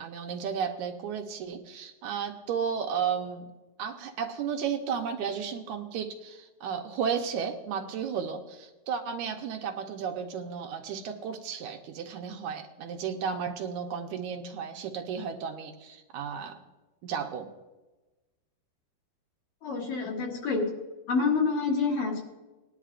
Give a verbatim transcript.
আমি অনেক জায়গায় এপ্লাই করেছি। আহ, তো আম, আখ- এখনো যেহেতু আমার গ্রাজুয়েশন কমপ্লিট হয়েছে, মাত্রই হলো, তো আমি এখন আর কি আপাতত জবের জন্য আহ, চেষ্টা করছি আর কি, যেখানে হয় মানে যেটা আমার জন্য কনভিনিয়েন্ট হয় সেটাতেই হয়তো আমি আহ যাব। ও, দ্যাটস গ্রেট। আমার মনে হয় যে হ্যাঁ,